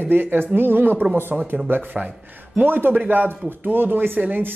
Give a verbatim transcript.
perder nenhuma promoção aqui no Black Friday. Muito obrigado por tudo, um excelente